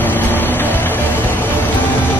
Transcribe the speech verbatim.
(no speech)